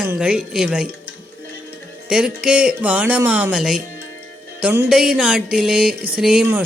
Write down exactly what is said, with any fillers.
தலங்கள் இவை. தெற்கே வானமாமலை, தொண்டை நாட்டிலே ஸ்ரீமுஷ்ணம்,